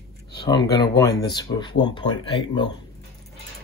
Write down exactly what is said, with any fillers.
So I'm going to wind this with one point eight mil.